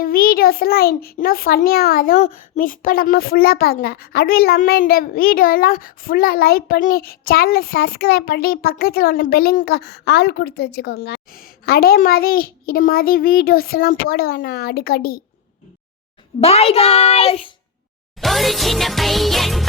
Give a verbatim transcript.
வீடியோஸ்லாம் இன்னும் ஃபன்னியாக அதுவும் மிஸ் பண்ணாமல் ஃபுல்லாக பாருங்க. அதுவும் இல்லாமல் இந்த வீடியோலாம் ஃபுல்லாக லைக் பண்ணி சேனலை சப்ஸ்கிரைப் பண்ணி பக்கத்தில் ஒன்று பெல்லிங்க ஆள் கொடுத்து வச்சுக்கோங்க. அதே மாதிரி இது மாதிரி வீடியோஸ்லாம் போட வேணாம் அடிக்கடி. Bye guys. ஒரு சின்ன பையன்